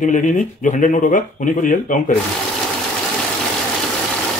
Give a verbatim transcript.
मिलेगी नहीं, जो हंड्रेड नोट होगा उन्हीं को रियल काउंट करेगी।